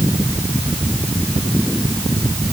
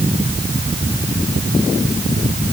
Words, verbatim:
(no speech)